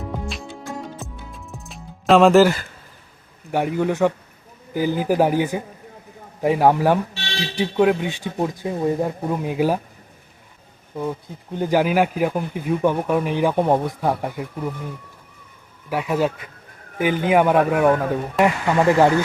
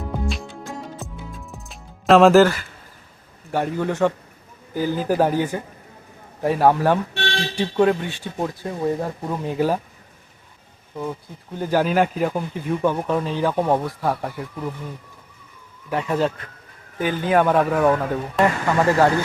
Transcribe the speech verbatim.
আমাদের গাড়িগুলো সব তেল নিতে দাঁড়িয়েছে, তাই নামলাম। টিপ টিপ করে বৃষ্টি পড়ছে, ওয়েদার পুরো মেঘলা। তো চিৎকুলে জানি না কীরকম কী ভিউ পাবো, কারণ এইরকম অবস্থা আকাশের, পুরো মেঘ। দেখা যাক, তেল নিয়ে আমার আমরা রওনা দেবো। হ্যাঁ, আমাদের গাড়ি